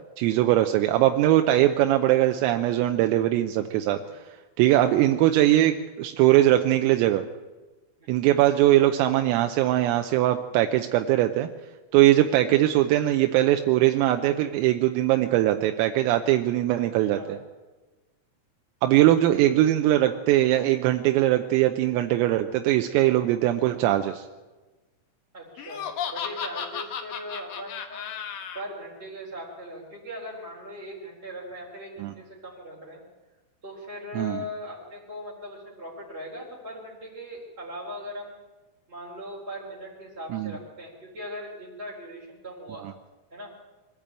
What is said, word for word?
चीज़ों को रख सके। अब अपने को टाइप करना पड़ेगा जैसे अमेजोन डिलीवरी इन सब के साथ, ठीक है। अब इनको चाहिए स्टोरेज रखने के लिए जगह, इनके पास जो ये लोग सामान यहाँ से वहाँ यहाँ से वहाँ पैकेज करते रहते हैं, तो ये जो पैकेजेस होते हैं ना ये पहले स्टोरेज में आते हैं, फिर एक दो दिन बाद निकल जाते हैं, पैकेज आते हैं एक दो दिन बाद निकल जाते हैं। अब ये लोग जो एक दो दिन के लिए रखते हैं या एक घंटे के लिए रखते हैं या तीन घंटे के लिए रखते हैं, तो इसका ये लोग देते हैं हमको चार्जेस। अच्छा, बट ये चार्जेस फिर हमारे पर घंटे के हिसाब से लग, क्योंकि अगर मान लो एक घंटे रख रहे हैं फिर एक हम्म घंटे से कम रख रहे हैं तो फिर हम्म अ, अपने को मतलब उसमें प्रॉफिट रहेगा। तो पर घंटे के अलावा अगर हम मान लो पर मिनट के हिसाब से हम्म रखते हैं, क्योंकि अगर जिनका ड्यूरेशन कम हुआ हम्म है ना,